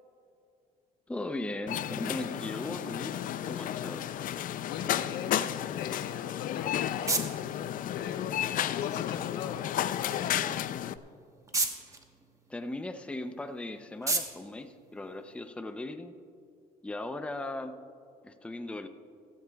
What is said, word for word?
Todo bien, tranquilo. ¿Vos, Luis? ¿Cómo andás? Muy bien. Eh, ¿Y vos estás andando? Terminé hace un par de semanas, o un mes, pero habrá sido solo el Evelyn. Y ahora estoy viendo el